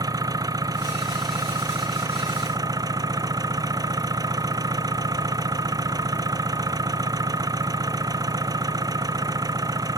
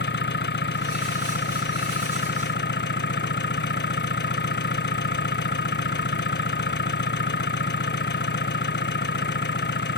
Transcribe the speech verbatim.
(no speech)